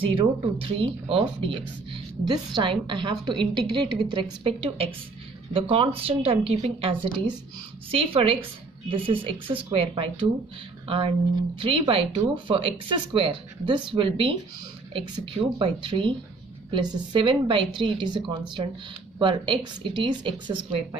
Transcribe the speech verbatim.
zero to three of dx. This time I have to integrate with respect to x. The constant I am keeping as it is. See, for x, this is x square by two, and three by two. For x square, this will be x cube by three plus seven by three, it is a constant. For x, it is x square by